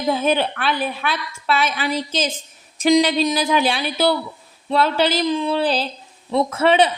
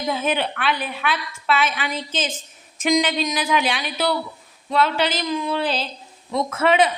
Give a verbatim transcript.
बाहेर आले. हात पाय आणि केस छिन्न भिन्न झाले आणि तो वावटळीमुळे उखड